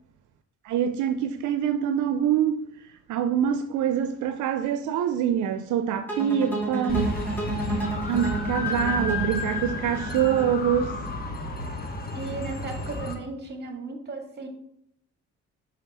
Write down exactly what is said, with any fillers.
Aí eu tinha que ficar inventando algum, algumas coisas para fazer sozinha, soltar pipa, andar a cavalo, brincar com os cachorros. E nessa época também tinha muito assim